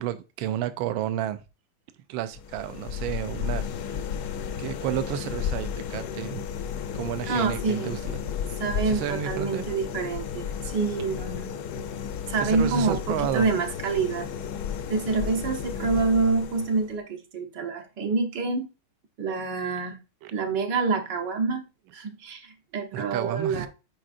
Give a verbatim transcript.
ejemplo, que una Corona clásica, o no sé, una... ¿qué, ¿Cuál otra cerveza hay? Tecate, como una No, Heineken, ¿te sí, gusta? Sí, saben saben diferente. totalmente diferente. Sí, no, no. ¿Qué Saben cervezas como has un poquito de probado? más calidad. De cervezas he probado justamente la que dijiste ahorita, la Heineken, la, la Mega, la Caguama. He La probado caguama. la